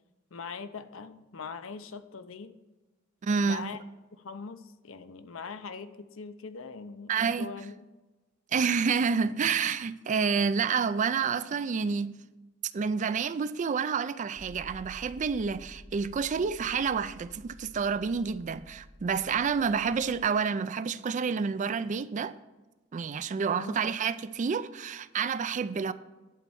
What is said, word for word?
معاه دقة، معاه شطة زيت، امم. معاه حمص، يعني معاه حاجات كتير كده يعني اي. هو. آه، لا هو انا اصلا يعني من زمان، بصي هو انا هقولك على حاجه، انا بحب ال- الكشري في حاله واحده، انت ممكن تستغربيني جدا، بس انا ما بحبش الاول، ما بحبش الكشري اللي من بره البيت ده، يعني عشان بيبقى محطوط عليه حاجات كتير. انا بحب لو